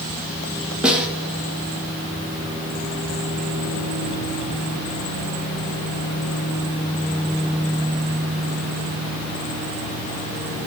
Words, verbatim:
(no speech)